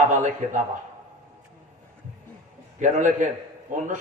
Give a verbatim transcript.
দাবা লেখে দাবা কেন লেখেন? অন্য